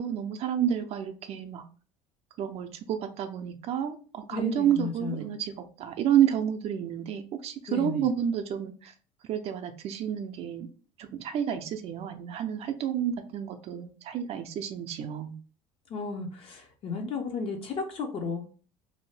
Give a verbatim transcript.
너무 사람들과 이렇게 막 그런 걸 주고받다 보니까 어 네네. '감정적으로 맞아요. 에너지가 없다.' 이런 경우들이 있는데 혹시 그런 네네. 부분도 좀 그럴 때마다 드시는 게 조금 차이가 있으세요? 아니면 하는 활동 같은 것도 차이가 있으신지요? 어 일반적으로 인제 체력적으로